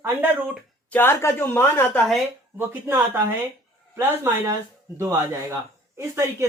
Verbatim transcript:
Under root चार का जो मान आता है वो कितना आता है, प्लस माइनस दो आ जाएगा। इस तरीके